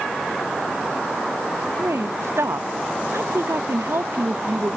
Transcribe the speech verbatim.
Hey, stop. I think I can help you if you would